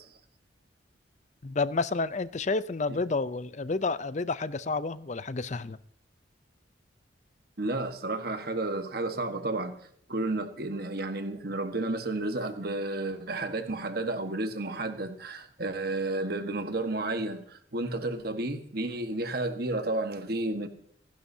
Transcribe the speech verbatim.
طب مثلا انت شايف ان الرضا وال- الرضا الرضا حاجة صعبة ولا حاجة سهلة؟ لا الصراحة حاجة حاجة صعبة طبعا. كون انك إن- يعني ان ربنا مثلا رزقك ب- بحاجات محددة او برزق محدد، آه، ب- بمقدار معين، وانت ترضى بيه، دي دي حاجة كبيرة طبعا، ودي من